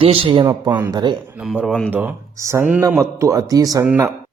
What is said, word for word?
ಉದ್ದೇಶ ಏನಪ್ಪ ಅಂದರೆ, ನಂಬರ್ ಒಂದು, ಸಣ್ಣ ಮತ್ತು ಅತಿ ಸಣ್ಣ